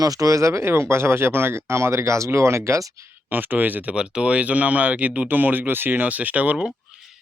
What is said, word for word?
নষ্ট হয়ে যাবে এবং পাশাপাশি আপনার আমাদের গাছগুলো অনেক গাছ নষ্ট হয়ে যেতে পারে। তো এই জন্য আমরা আর কি দ্রুত মরিচগুলো ছিঁড়ে নেওয়ার চেষ্টা করব।